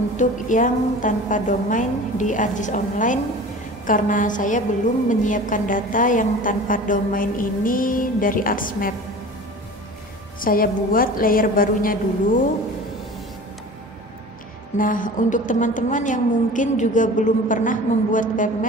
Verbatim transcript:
Untuk yang tanpa domain di ArcGIS Online, karena saya belum menyiapkan data yang tanpa domain ini dari ArcMap. Saya buat layer barunya dulu. Nah, untuk teman-teman yang mungkin juga belum pernah membuat web map